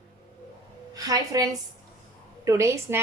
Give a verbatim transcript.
Hi friends, today's snack